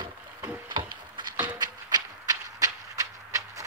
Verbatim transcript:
(no speech)